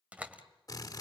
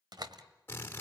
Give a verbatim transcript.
(no speech)